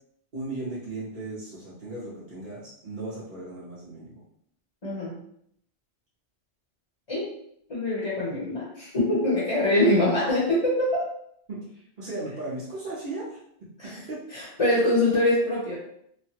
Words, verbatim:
un millón de clientes, o sea, tengas lo que tengas, no vas a poder ganar más del mínimo. Ujú. ¿Y? ¿Dónde viviría conmigo, no? Me quedaría mi mamá. O sea, me paga mis cosas y ya. Pero el consultorio es propio.